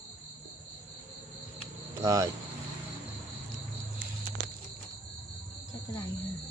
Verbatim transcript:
Rồi. Chắc cái này